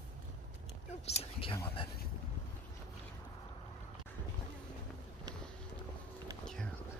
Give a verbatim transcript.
Oops, come on then. Yeah.